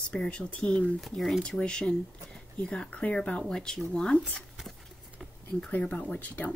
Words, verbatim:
spiritual team, your intuition. You got clear about what you want and clear about what you don't